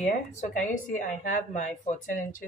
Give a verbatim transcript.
here. So can you see I have my fourteen inches